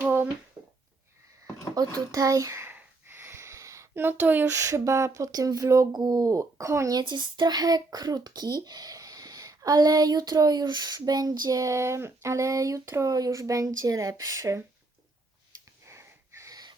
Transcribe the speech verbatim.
o tutaj. No to już chyba po tym vlogu koniec. Jest trochę krótki, ale jutro już będzie, ale jutro już będzie lepszy.